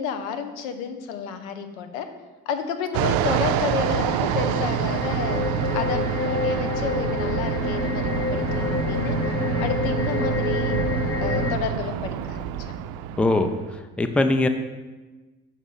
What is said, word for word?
இருந்து ஆரம்பிச்சதுன்னு சொல்லலாம் Harry Potter. அதுக்கப்புறம் இந்த மாரி தொடர் கதைகள் வந்து பெருசாக ஆக, அத முன்னோடியா வச்சு "ஓ! இது நல்லாருக்கே, இது மாரி நம்ம படிக்கலாம்" அப்படின்னு அடுத்து இந்த மாதிரி அ தொடர்களும் படிக்க ஆரம்பிச்சேன். ஓ! இப்ப நீங்க